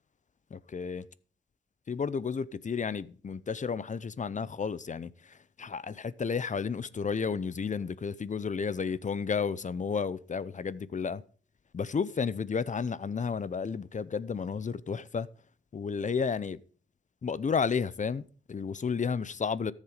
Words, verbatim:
اوكي. في برضه جزر كتير يعني منتشرة ومحدش يسمع عنها خالص يعني. ح- الحتة اللي هي حوالين استراليا ونيوزيلاند كده، في جزر اللي هي زي تونجا وساموا وبتاع والحاجات دي كلها. بشوف يعني فيديوهات عن عنها وانا بقلب وكده، بجد مناظر تحفة. واللي هي يعني مقدور عليها، فاهم؟ الوصول ليها مش صعب